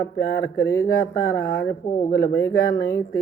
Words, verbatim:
ਪਿਆਰ ਕਰੇਗਾ ਤਾਂ ਰਾਜ ਭੋਗ ਲਵੇਗਾ, ਨਹੀਂ ਤੇ